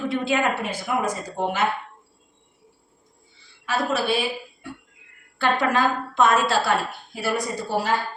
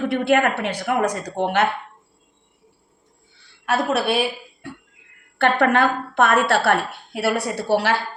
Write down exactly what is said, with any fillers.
குட்டி குட்டியாக கட் பண்ணி வச்சுருக்கோம், அவ்வளோ சேர்த்துக்கோங்க. அது கூடவே கட் பண்ணால் பாதி தக்காளி இதோட சேர்த்துக்கோங்க.